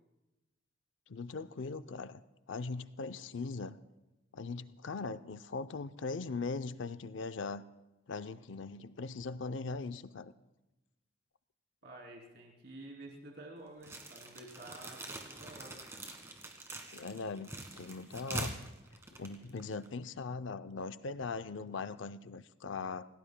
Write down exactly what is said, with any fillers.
Tudo tranquilo, cara. A gente precisa. A gente, cara, e faltam três meses pra gente viajar pra Argentina. A gente precisa planejar isso, cara. Mas tem que ver esse detalhe logo, hein? Pra não deixar pra última hora. Verdade. Tem muita. A gente precisa pensar na, na hospedagem, no bairro que a gente vai ficar.